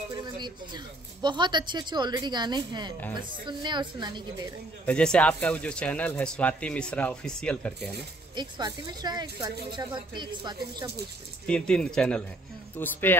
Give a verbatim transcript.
में भी बहुत अच्छे अच्छे ऑलरेडी गाने हैं, बस सुनने और सुनाने की देर है। तो जैसे आपका वो जो चैनल है स्वाति मिश्रा ऑफिशियल करके है ना, एक स्वाति मिश्रा है, एक स्वाति मिश्रा भक्ति, एक स्वाति मिश्रा भोजपुरी, तीन तीन चैनल है। तो उस पे